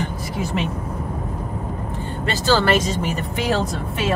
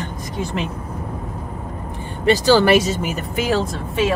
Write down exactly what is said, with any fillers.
excuse me. But it still amazes me, the fields and fields